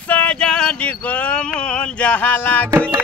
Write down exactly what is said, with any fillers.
सजा दी को मन जहा लागले